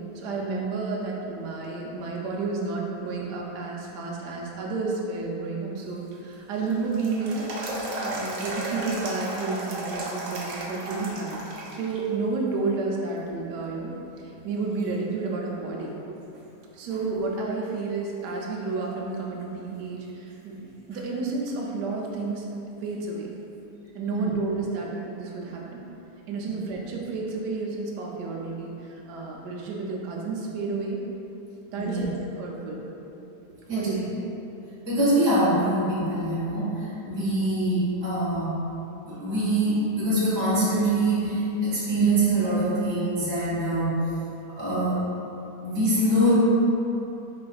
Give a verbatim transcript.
So I remember that my my body was not growing up as fast as others were growing up. So I remember being uh, ridiculed by things that I was growing up or didn't have. So no one told us that uh, you know, we would be ridiculed about our body. So what I feel is, as we grow up and we come into teenage, the innocence of a lot of things fades away, and no one told us that this would happen. Innocence of friendship fades away. Innocence of your maybe uh, relationship with your cousins fade away. That is hurtful. What do you think? Because we are new people, you know, we uh, we because we're constantly experiencing a lot of things, and uh, uh, we know